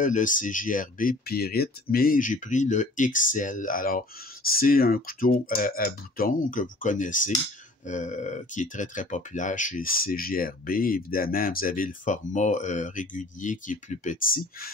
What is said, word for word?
le C G R B Pyrite, mais j'ai pris le X L. Alors, c'est un couteau à, à boutons que vous connaissez, euh, qui est très, très populaire chez C G R B. Évidemment, vous avez le format euh, régulier qui est plus petit.